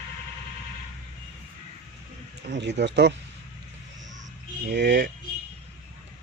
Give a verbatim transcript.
जी दोस्तों, ये